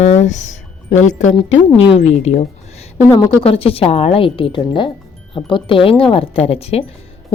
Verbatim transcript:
Welcome to new video. ഇന്ന് നമുക്ക് കുറച്ച് ചാള കിട്ടിയിട്ടുണ്ട്. അപ്പോൾ തേങ്ങ വറുത്തരച്ച്